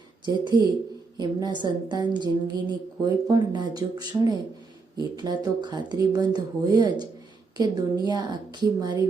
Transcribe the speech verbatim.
જેથી એમના સંતાન જિંદગીની કોઈ પણ નાજુક ક્ષણે એટલા તો ખાતરીબંધ હોય જ કે દુનિયા આખી મારી